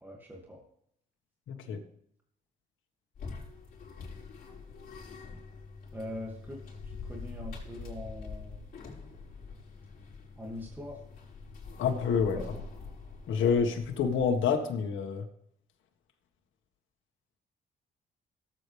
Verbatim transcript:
Ouais, je sais pas. Ok. Euh, Est-ce que tu connais un peu en, en histoire? Un peu, ouais. Je, je suis plutôt bon en date, mais euh,